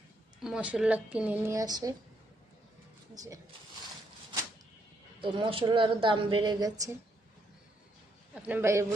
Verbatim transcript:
মশলা কিনে নিয়ে আসে, যে তো মশলার দাম বেড়ে গেছে। আপনি বাইরে